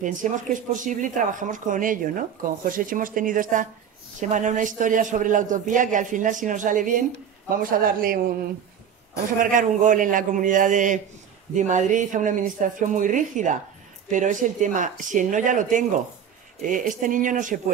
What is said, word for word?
Pensemos que es posible y trabajamos con ello, ¿no? Con José hemos tenido esta semana una historia sobre la utopía que al final, si nos sale bien, vamos a darle un... Vamos a marcar un gol en la Comunidad de, de Madrid a una administración muy rígida, pero es el tema, si el no ya lo tengo, eh, este niño no se puede.